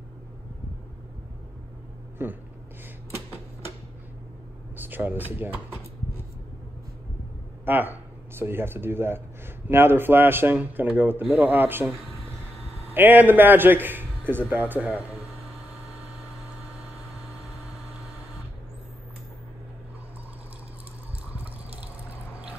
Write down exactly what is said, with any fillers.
Hmm. Let's try this again. Ah, so you have to do that. Now they're flashing. Gonna go with the middle option. And the magic is about to happen.